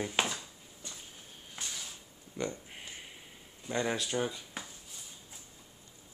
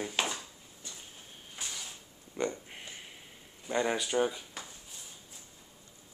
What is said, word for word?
But bad on stroke.